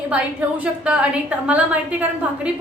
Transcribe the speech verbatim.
बाई ठेवू शकता. आणि मला माहिती कारण भाकरी